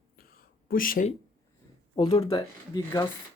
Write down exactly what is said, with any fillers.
Bu şey olur da bir gaz